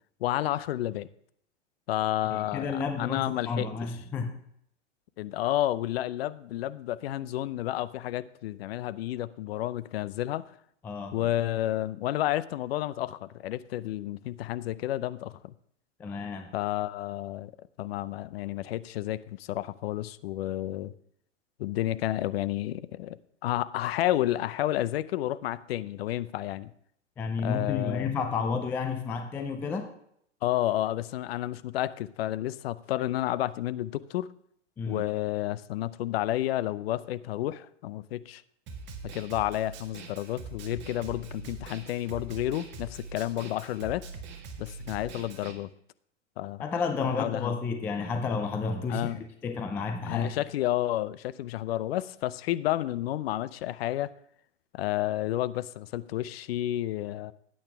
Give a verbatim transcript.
وعلى عشر لبات. كده اللاب فانا برضه ما صعبة ماشي. لحقتش. اه ولا اللاب اللاب بقى فيه هاند زون بقى، وفي حاجات تعملها بايدك وبرامج تنزلها. و... اه وانا بقى عرفت الموضوع ده متاخر، عرفت ان في امتحان زي كده ده متاخر. ف تمام. فما ما... يعني ما لحقتش اذاكر بصراحه خالص. و... والدنيا كان يعني ه- هحاول احاول اذاكر واروح مع التاني لو ينفع يعني. يعني ممكن يبقى اه ينفع تعوضه يعني في ميعاد تاني وكده. اه آه، بس انا مش متاكد، فلسه هضطر ان انا ابعت ايميل للدكتور امم. واستناها ترد عليا. لو وافقت هروح، لو ما وافقتش فكده ضاع عليا خمس درجات. وغير كده برضو كان في امتحان تاني برضو غيره نفس الكلام، برضو عشر لبات، بس كان عليه ثلاث درجات. ثلاث درجات فبحاول ده أهو. بسيط يعني، حتى لو ما حضرتوش يعني انا مش هتفرق معاك في انا حاجة. شكلي اه شكلي مش هحضره. بس فصحيت بقى من النوم ما عملتش اي حاجه. آه، يا دوبك بس غسلت وشي.